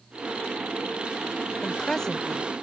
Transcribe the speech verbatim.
And presently